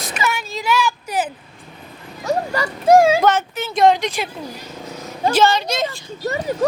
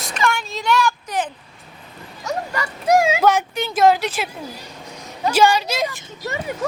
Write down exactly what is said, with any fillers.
Çıkan hile yaptın. Oğlum baktın. Baktın gördük hepimiz. Gördük. Gördük.